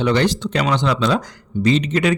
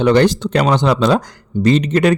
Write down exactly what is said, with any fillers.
Hello guys, তো কেমন আছেন আপনারা? বিট গেটের